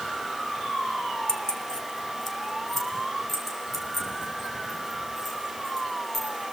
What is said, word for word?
(no speech)